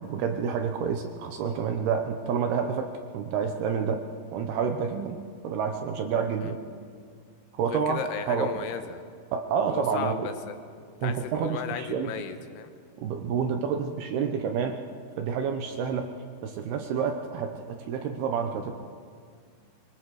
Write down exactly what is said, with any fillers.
وكانت دي حاجة كويسة، خاصة كمان ده طالما ده هدفك وأنت عايز تعمل ده وأنت حابب ده كمان، فبالعكس أنا بشجعك جدا. هو غير طبعا كده هي حاجة هو مميزة. آه آه هو طبعا صعب، هو بس أنت عايز بتاخد الواحد عايز سبيشاليتي، يتميز، فاهم؟ وب- وانت بتاخد سبيشاليتي كمان، فدي حاجه مش سهله، بس في نفس الوقت هت... هتفيدك انت طبعا كطب.